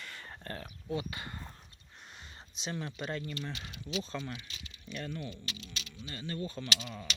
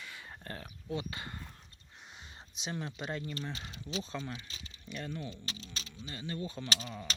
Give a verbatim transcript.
От цими передніми вухами, ну, не, не вухами, а